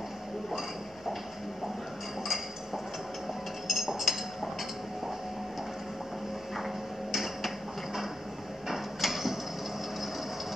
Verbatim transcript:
(no speech)